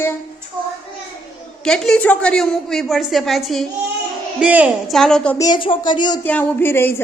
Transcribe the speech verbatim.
કેટલી છોકરીઓ મૂકવી પડશે પાછી? બે. ચાલો તો બે છોકરીઓ ત્યાં ઊભી રહી જાય.